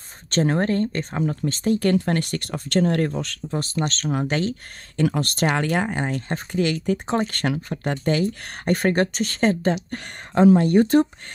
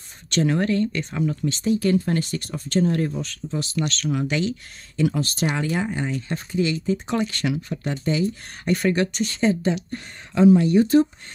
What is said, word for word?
January, if I'm not mistaken. twenty-sixth of January was, was National Day in Australia, and I have created collection for that day. I forgot to share that on my YouTube.